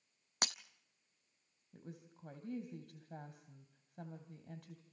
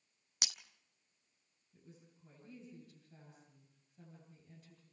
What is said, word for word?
It was quite easy to fasten some of the entertaining